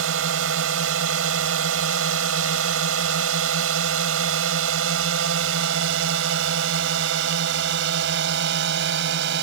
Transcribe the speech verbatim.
(no speech)